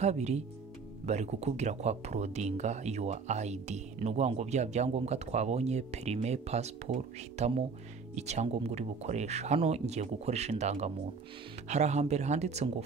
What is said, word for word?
kabiri bari kukubwira kwa uploadinga your I D, nuguha ngo bya byangombwa twabonye perime, passport, hitamo icyangombwa uri bukoresha. Hano ngiye gukoresha indangamuntu. Hari ahambere handitse ngo